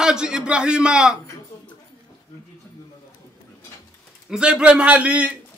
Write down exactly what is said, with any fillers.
Haji Ibrahima Mzee Ibrahim Ali